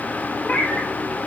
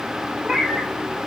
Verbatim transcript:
(no speech)